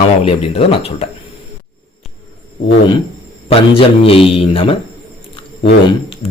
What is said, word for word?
நாமாவளி அப்படின்றத நான் சொல்கிறேன். ஓம் பஞ்சம்யை நம. ஓம்